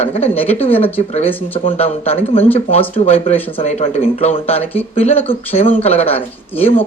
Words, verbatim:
ఎందుకంటే negative energy ప్రవేశించకుండా ఉండటానికి, మంచి పాజిటివ్ వైబ్రేషన్స్ అనేటువంటివి ఇంట్లో ఉండటానికి, పిల్లలకు క్షేమం కలగడానికి ఏ